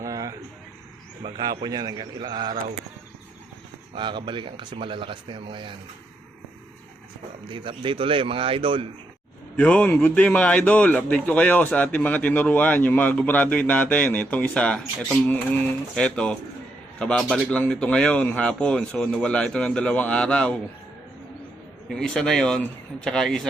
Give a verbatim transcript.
Mga maghapon yan hanggang ilang araw makakabalikan kasi malalakas na yung mga yan. So, update update ulit mga idol. Yun, good day mga idol. Update ko kayo sa ating mga tinuruan, yung mga gumraduate natin. Itong isa, itong ito, kababalik lang nito ngayon hapon. So nawala ito ng dalawang araw. Yung isa na yon, at saka isa